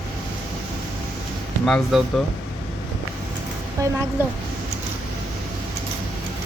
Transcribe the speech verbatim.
Mask দাও তো, ওই মাস্ক দাও।